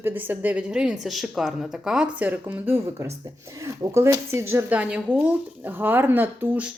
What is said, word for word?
п'ятдесят дев'ять гривень, це шикарна така акція, рекомендую використати. У колекції Giordani Gold гарна туш